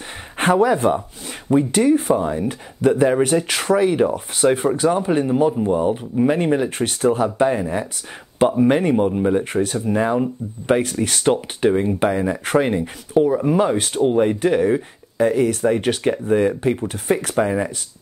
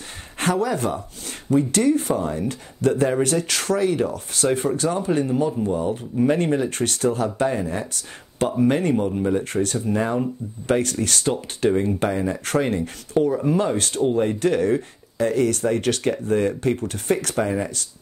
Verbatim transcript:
However, we do find that there is a trade-off. So, for example, in the modern world, many militaries still have bayonets, but many modern militaries have now basically stopped doing bayonet training. Or at most, all they do uh, is they just get the people to fix bayonets